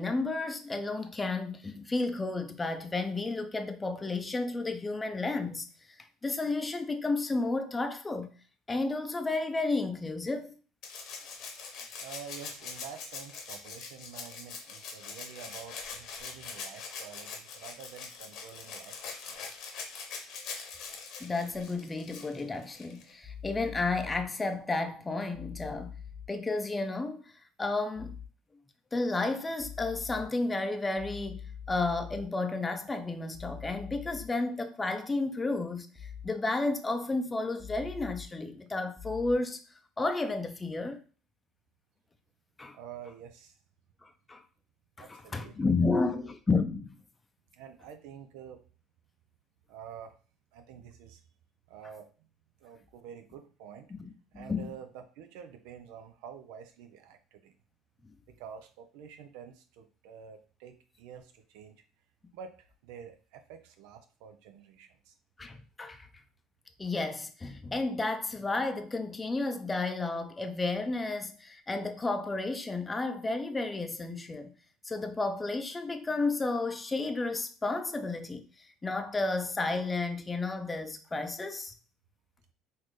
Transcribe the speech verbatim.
Numbers alone can feel cold, but when we look at the population through the human lens, the solution becomes more thoughtful and also very, very inclusive. Uh, yes, in that sense, population management is really about improving life quality rather than controlling life. That's a good way to put it, actually. Even I accept that point uh, because, you know, um, the life is uh, something very, very uh, important aspect we must talk. And because when the quality improves, the balance often follows very naturally without force or even the fear. Uh, yes, absolutely. And I think uh, uh, I think this is uh, a go- very good point. And uh, the future depends on how wisely we act today, because population tends to uh, take years to change, but their effects last for generations. Yes, and that's why the continuous dialogue, awareness, and the cooperation are very, very essential. So the population becomes a shared responsibility, not a silent, you know, this crisis.